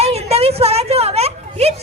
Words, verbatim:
हिंदवी स्वराज्य हवे हीच